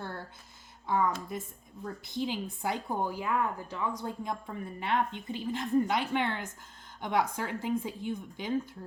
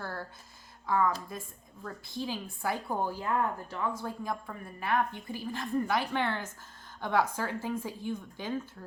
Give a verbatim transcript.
um, this repeating cycle. Yeah, the dog's waking up from the nap. You could even have nightmares about certain things that you've been through.